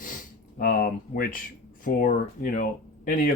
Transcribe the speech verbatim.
um, which for, you know, any of